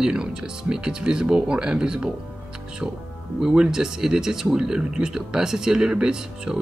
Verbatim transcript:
you know, just make it visible or invisible. So we will just edit it, we'll reduce the opacity a little bit, so